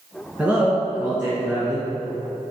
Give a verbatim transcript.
Halo, mau cek barang